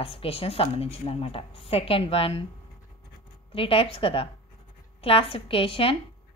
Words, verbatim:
Classification సంబంధించింది అనమాట. Second one three types కదా, క్లాసిఫికేషన్,